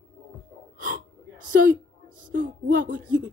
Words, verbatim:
So, so what would you